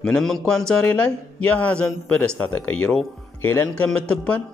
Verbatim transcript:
ምንም እንኳን ዛሬ ላይ ያ ሐዘን በደስታ ተቀይሮ ሄለን ከምትባል